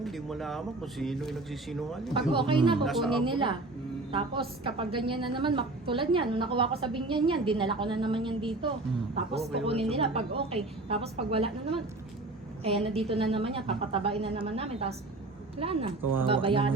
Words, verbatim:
Hindi mo malaman kung sino yung nagsisinungaling. Pag okay na, kukunin nila. Hmm. Tapos kapag ganyan na naman, tulad niyan, nung nakuha ko sa Binyan yan, dinala ko na naman yan dito. Hmm. Tapos okay, kukunin nila pag okay. Tapos pag wala na naman, eh na dito na naman yan, papatabain na naman namin. Tapos wala na, babayaran.